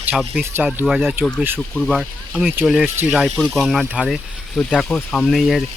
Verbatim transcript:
ছাব্বিশ চার দু হাজার চব্বিশ শুক্রবার আমি চলে এসেছি রায়পুর গঙ্গার ধারে। তো দেখো সামনেই এর